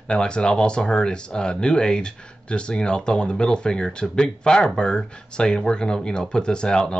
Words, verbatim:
And like I said, I've also heard it's uh, New Age just, you know, throwing the middle finger to Big Firebird, saying we're going to, you know, put this out and